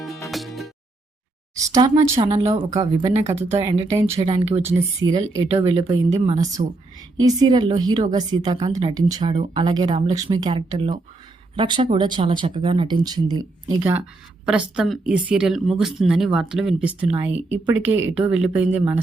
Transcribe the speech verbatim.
Star మా ఛానల్లో ఒక విభిన్న కథతో ఎంటర్టైన్ చేయడానికి వచ్చిన సీరియల్ ఎటో వెళ్ళిపోయింది మనసు. ఈ సీరియల్లో హీరోగా సీతాకాంత్ నటించాడు. అలాగే రామలక్ష్మి క్యారెక్టర్లో రక్ష కూడా చాలా చక్కగా నటించింది. ఇక ప్రస్తుతం ఈ సీరియల్ ముగుస్తుందని వార్తలు వినిపిస్తున్నాయి. ఇప్పటికే ఎటో వెళ్ళిపోయింది మనసు